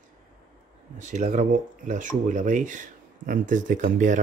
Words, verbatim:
Si la grabo, la subo y la veis antes de cambiar